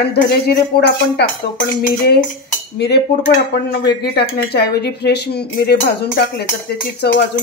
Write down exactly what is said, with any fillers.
धने जिरे पूड आपण टाकतो, पण मिरे मिरेपूड पण आपण वेगळी टाकण्याच्या ऐवजी फ्रेश मिरे भाजून टाकले तर त्याची चव अजून